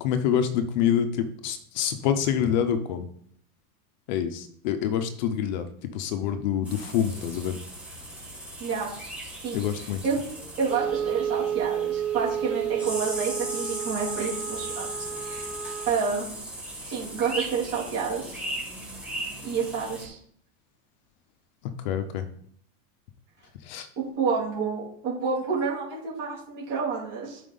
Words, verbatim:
como é que eu gosto da comida? Tipo, se, se pode ser grelhado, eu como. É isso. Eu, eu gosto de tudo grelhado. Tipo, o sabor do, do fumo, estás a ver? Yeah. Eu gosto muito. Eu, eu gosto das coisas salteadas. Basicamente é com azeite, a fingir que não é frito, mas gosto. Uh, sim, gosto das coisas salteadas e assadas. Ok, ok. O pombo, o pombo normalmente eu faço no micro-ondas.